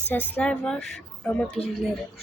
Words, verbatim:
Sesler var ama birileri var.